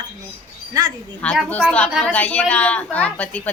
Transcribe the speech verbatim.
ना दीदी। हाँ तो दोस्तों आप लोग आइएगा पति